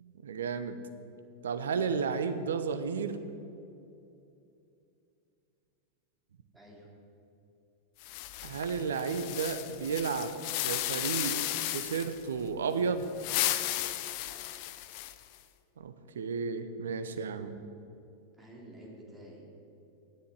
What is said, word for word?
جامد. طب هل اللعيب ده ظهير؟ ايوه. هل اللعيب ده بيلعب لفريق تيشيرته ابيض؟ اوكي ماشي يا عم. هل اللعيب بتاعي